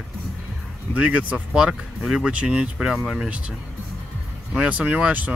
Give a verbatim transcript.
двигаться в парк, либо чинить прямо на месте. Но я сомневаюсь, что